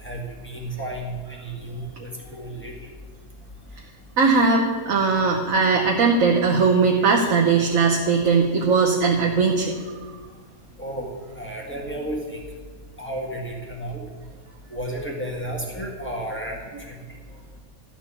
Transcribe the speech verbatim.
Have you been trying any new recipe lately? I have uh, I attempted a homemade pasta dish last week and it was an adventure. Oh, uh, tell me everything. How did it turn out? Was it a disaster or an attempt?